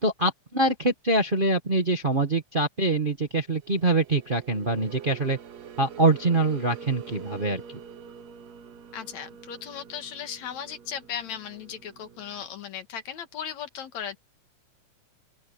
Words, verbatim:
তো আপনার ক্ষেত্রে আসলে আপনি এই যে সামাজিক চাপে নিজেকে আসলে কিভাবে ঠিক রাখেন? বা নিজেকে আসলে আ অরিজিনাল রাখেন কিভাবে আরকি? আচ্ছা, প্রথমত আসলে সামাজিক চাপে আমি আমার নিজেকে কখনো মানে থাকে না পরিবর্তন করার